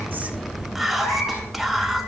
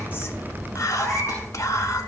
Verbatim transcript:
After Dark.